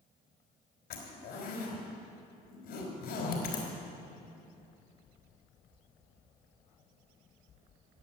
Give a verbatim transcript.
(no speech)